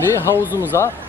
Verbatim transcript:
Havuzumuza